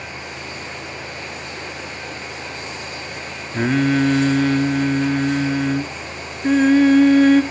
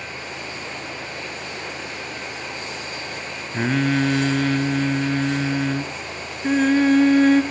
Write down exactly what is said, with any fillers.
Hmm.